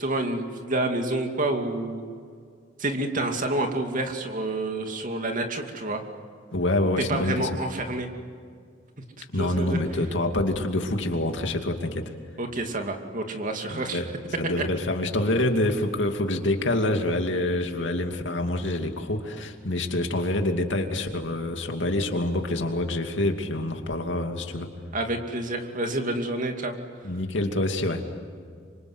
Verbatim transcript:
Justement une villa maison ou quoi, où c'est limite t'as un salon un peu ouvert sur, euh, sur la nature, tu vois. Ouais, ouais, ouais, T'es c'est pas vraiment c'est- enfermé. Tu vois Non, ce que non, je non, veux mais dire? te- t'auras pas des trucs de fou qui vont rentrer chez toi, t'inquiète. Ok, ça va. Bon, tu me rassures. Ouais, ça devrait le faire. Mais je t'enverrai des. Faut que, faut que je décale là. Je vais aller, je vais aller me faire à manger. J'ai les crocs. Mais je te- je t'enverrai des détails sur, euh, sur Bali, sur Lombok, les endroits que j'ai fait. Et puis on en reparlera euh, si tu veux. Avec plaisir. Vas-y, bonne journée, ciao. Nickel, toi aussi, ouais.